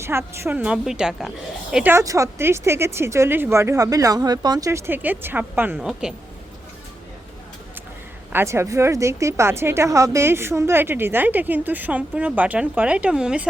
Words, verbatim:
সাতশো নব্বই টাকা। এটাও ছত্রিশ থেকে ছেচল্লিশ বডি হবে, লং হবে পঞ্চাশ থেকে ছাপ্পান্ন। ওকে আচ্ছা ভিউয়ার্স দেখতেই পাচ্ছেন, এটা হবে সুন্দর একটা ডিজাইন। এটা কিন্তু সম্পূর্ণ বাটন করা, এটা মোমের